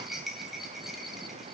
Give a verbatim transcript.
(no speech)